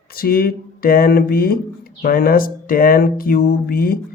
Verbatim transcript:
three tan B minus tan Q B